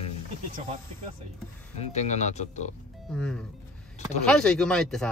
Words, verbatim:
うん、ちょっと待ってくださいよ。運転がなちょっと、うん、でも歯医者行く前ってさ